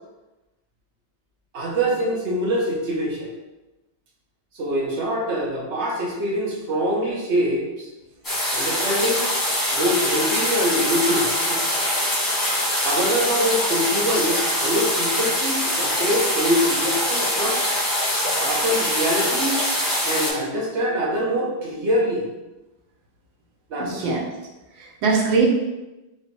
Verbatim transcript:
others in similar situation. So, in short, uh, the past experience strongly shapes understanding both routine and routine. However, for those festivals, only frequency appears daily. We have to first observe reality and understand other more clearly. That's true. Yes, that's great.